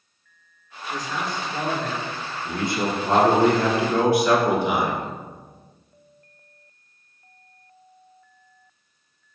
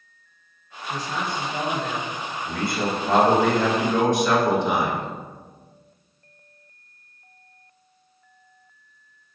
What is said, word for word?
This house is haunted. We shall probably have to go several times.